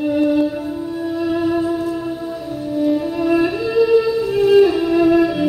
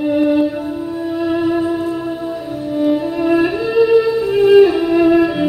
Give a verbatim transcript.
(no speech)